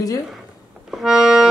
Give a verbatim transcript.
लीजिए।